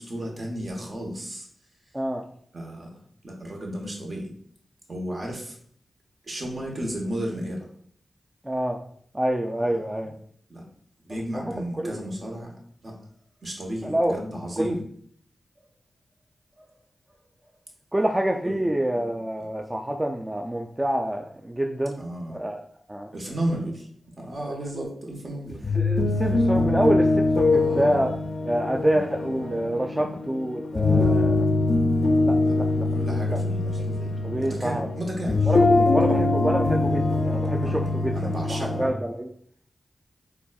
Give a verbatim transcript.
صورة تانية خالص. اه آه لا الراجل ده مش طبيعي. هو عارف شون مايكلز المودرن ايرا. اه ايوه ايوه ايوه. لا بيجمع عامة بين كل كذا مصارع، لا مش طبيعي لا هو بجد كل عظيم. كل حاجة فيه آه، صراحة ممتعة جدا. آه آه، آه. الفينومينال. اه بالظبط الفينومينال. السيمبسون من أول السيمبسون بتاع آه، أداء ورشاقته آه، لا لا لا كل حاجة في لا المسلسل مش طبيعي متكامل صراحة. متكامل. وأنا وأنا بحبه وأنا بحبه جدا، أنا بحب شخصه انا جدا صراحة بعشقه. فعلا.